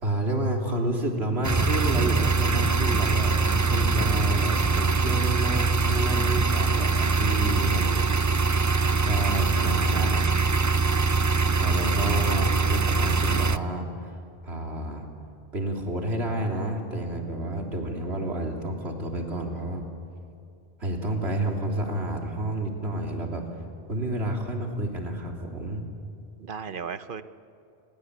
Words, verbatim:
อ่าเรียกว่าความรู้สึกเรามากขึ้นเราอยู่กับมันมากขึ้นเราก็เที่ยวมากขึ้นการแบบที่ก็ธรรมชาติแล้วก็แบบว่าอ่าเป็นโค้ดให้ได้นะแต่ยังไงแบบว่าเดี๋ยววันนี้ว่าเราอาจจะต้องขอตัวไปก่อนเพราะว่าอาจจะต้องไปทำความสะอาดห้องนิดหน่อยแล้วแบบไว้มีเวลาค่อยมาคุยกันนะครับผมได้เดี๋ยวไว้คุย